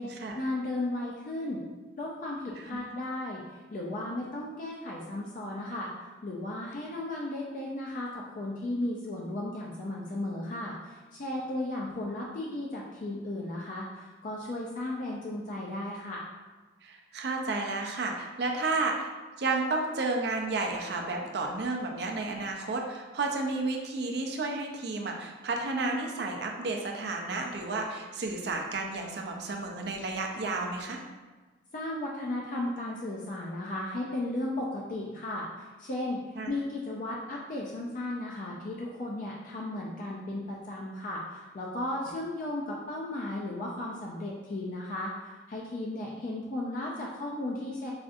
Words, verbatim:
งานเดินไวขึ้นลดความผิดพลาดได้หรือว่าไม่ต้องแก้ไขซ้ำซ้อนนะคะหรือว่าให้รางวัลเล็กๆนะคะกับคนที่มีส่วนร่วมอย่างสม่ำเสมอค่ะแชร์ตัวอย่างผลลัพธ์ดีๆจากทีมอื่นนะคะก็ช่วยสร้างแรงจูงใจได้ค่ะ เข้าใจแล้วค่ะแล้วถ้ายังต้องเจองานใหญ่ค่ะแบบต่อเนื่องแบบเนี้ยในอนาคตพอจะมีวิธีที่ช่วยให้ทีมอะพัฒนานิสัยอัปเดตสถานะหรือว่าสื่อสารกันอย่างสม่ำเสมอในระยะยาวไหมคะสร้างวัฒนธรรมการสื่อสารนะคะให้เป็นเรื่องปกติค่ะเช่นมีค่ะกิจวัตรอัปเดตสั้นๆนะคะที่ทุกคนเนี่ยทำเหมือนกันเป็นประจำค่ะแล้วก็เชื่อมโยงกับเป้าหมายหรือว่าความสำเร็จทีมนะคะให้ทีมเนี่ยเห็นผลลัพธ์จากข้อมูลที่แชร์